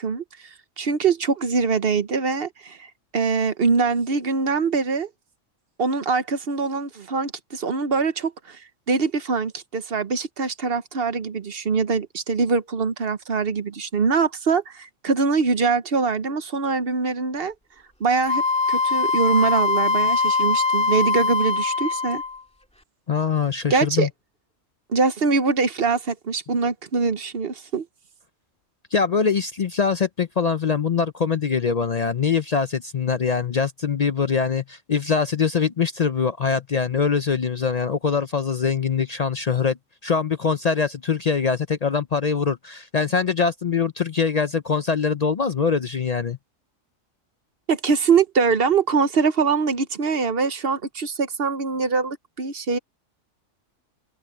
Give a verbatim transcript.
baktım. Çünkü çok zirvedeydi ve eee, ünlendiği günden beri onun arkasında olan fan kitlesi, onun böyle çok deli bir fan kitlesi var. Beşiktaş taraftarı gibi düşün ya da işte Liverpool'un taraftarı gibi düşün. Yani ne yapsa kadını yüceltiyorlardı ama son albümlerinde bayağı hep kötü yorumlar aldılar. Bayağı şaşırmıştım. Lady Gaga bile düştüyse. Aa, şaşırdım. Gerçi Justin Bieber de iflas etmiş. Bunun hakkında ne düşünüyorsun? Ya böyle is- iflas etmek falan filan bunlar komedi geliyor bana ya. Niye iflas etsinler yani? Justin Bieber yani iflas ediyorsa bitmiştir bu hayat yani. Öyle söyleyeyim sana yani. O kadar fazla zenginlik, şan, şöhret. Şu an bir konser yapsa, Türkiye'ye gelse tekrardan parayı vurur. Yani sence Justin Bieber Türkiye'ye gelse konserleri de olmaz mı? Öyle düşün yani. Ya kesinlikle öyle ama konsere falan da gitmiyor ya ve şu an üç yüz seksen bin liralık bir şey